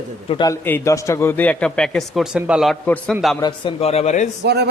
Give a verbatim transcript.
total এই দশটা গরু দিয়ে একটা প্যাকেজ করছেন বা লট করছেন, দাম রাখছেন গড় এভারেজ